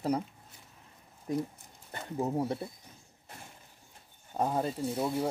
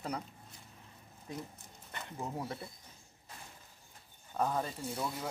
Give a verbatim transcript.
එතන ඉතින් බොහොම හොඳට ආහාරයට නිරෝගීව